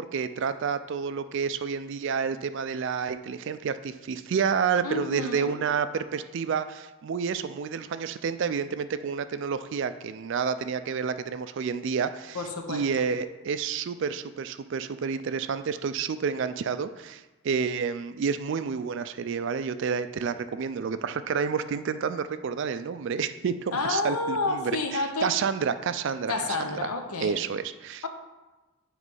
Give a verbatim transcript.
porque trata todo lo que es hoy en día el tema de la inteligencia artificial, pero desde una perspectiva muy eso, muy de los años setenta, evidentemente con una tecnología que nada tenía que ver la que tenemos hoy en día. Por supuesto. Y eh, es súper, súper, súper, súper interesante, estoy súper enganchado. Eh, y es muy muy buena serie, ¿vale? Yo te, te la recomiendo. Lo que pasa es que ahora mismo estoy intentando recordar el nombre y no ah, me sale el nombre. Fíjate. Cassandra, Cassandra, Cassandra, Cassandra. Okay. Eso es.